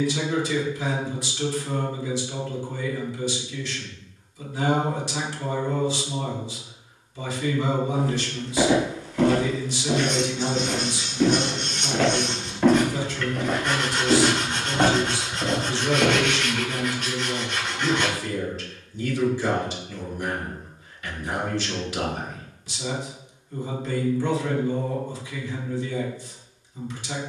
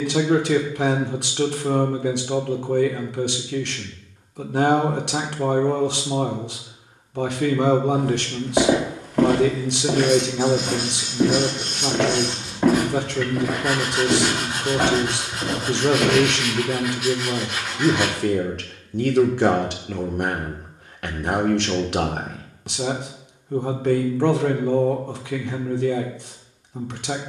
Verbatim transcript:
The integrity of Penn had stood firm against obloquy and persecution, but now attacked by royal smiles, by female blandishments, by the insinuating eloquence and delicate flattery of veteran diplomatists and courtiers, his revolution began to give way. You have feared neither God nor man, and now you shall die. Set, who had been brother-in-law of King Henry the Eighth and protector